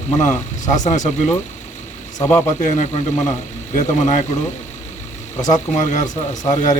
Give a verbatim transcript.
మన శాసనసభ్యులు సభాపతి అయినటువంటి మన ప్రియతమ నాయకుడు ప్రసాద్ కుమార్ గారు సార్ గారి